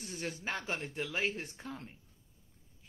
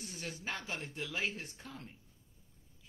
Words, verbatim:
Jesus is not going to delay his coming.